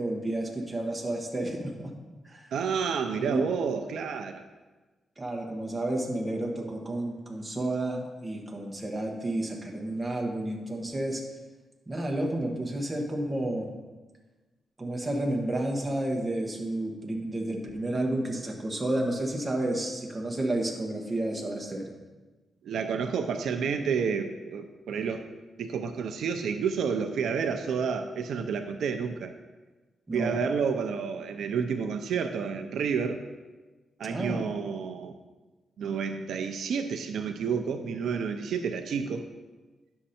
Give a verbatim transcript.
volví a escuchar a Soda Stereo. Ah, mirá vos, claro. Claro, como sabes, Melero tocó con, con Soda y con Cerati y sacaron un álbum, y entonces, nada, loco, me puse a hacer como, como esa remembranza desde, su, desde el primer álbum que sacó Soda. No sé si sabes, si conoces la discografía de Soda Stereo. La conozco parcialmente, por ahí los discos más conocidos, e incluso los fui a ver a Soda, esa no te la conté nunca. Fui no. a verlo cuando, en el último concierto, en River, año... Ah. noventa y siete, si no me equivoco, mil novecientos noventa y siete, era chico.